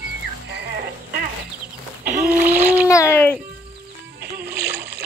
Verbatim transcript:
No.